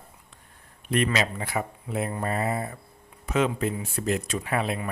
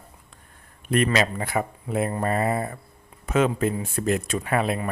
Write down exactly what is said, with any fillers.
รีแมปนะครับแรงม้าเพิ่มเป็น สิบเอ็ดจุดห้า แรงม้า